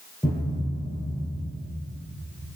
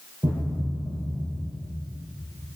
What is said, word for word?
(no speech)